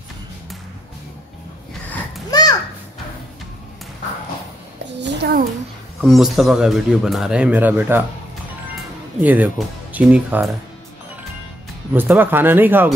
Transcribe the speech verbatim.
हम मुस्तफ़ा का वीडियो बना रहे हैं। मेरा बेटा ये देखो चीनी खा रहा है। मुस्तफ़ा खाना नहीं खाओगे?